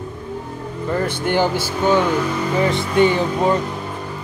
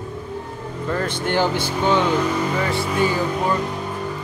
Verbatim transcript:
First day of school, first day of work.